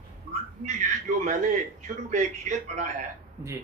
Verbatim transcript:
बात ये है जो मैंने शुरू में एक शेर पढ़ा है जी